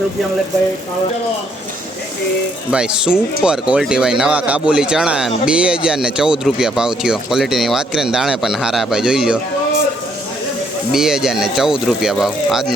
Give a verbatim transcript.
ભાઈ super quality ભાઈ નવા કાબુલી ચણા બે હજાર ને ચૌદ રૂપિયા ભાવ થયો. ક્વોલિટીની વાત કરીને દાણે પણ હારા ભાઈ જોઈ લો બે હજાર ને ચૌદ રૂપિયા ભાવ આજ